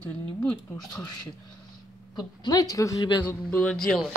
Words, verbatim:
или не будет, потому что вообще... Вот знаете, как, ребята, тут было дело?